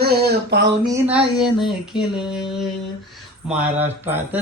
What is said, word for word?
पाहुणी नायन केलं महाराष्ट्रात